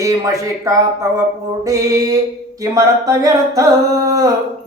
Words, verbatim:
मशिका तव पुढे किमर्थ व्यर्थ